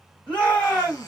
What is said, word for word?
Lens!